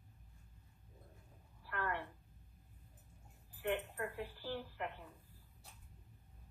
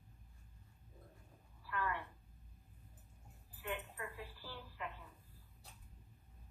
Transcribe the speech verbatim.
Time. Sit for fifteen seconds.